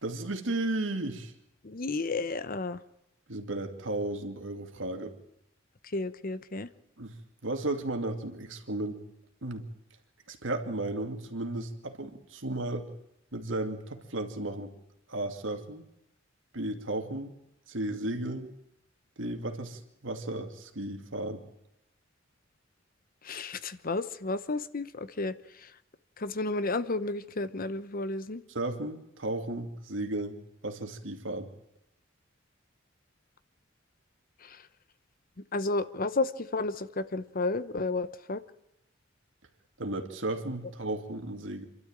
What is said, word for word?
Das ist richtig. Yeah. Wir sind bei der tausend-Euro-Frage. Okay, okay, okay. Was sollte man nach dem Experiment, hm, Expertenmeinung zumindest ab und zu mal mit seinem Topfpflanze machen? A. Surfen, B. Tauchen, C. Segeln, D. Watters Wasserski fahren. Was? Wasserski? Okay. Kannst du mir nochmal die Antwortmöglichkeiten alle vorlesen? Surfen, Tauchen, Segeln, Wasserski fahren. Also Wasserski fahren ist auf gar keinen Fall, weil what the fuck? Dann bleibt Surfen, Tauchen und Segeln.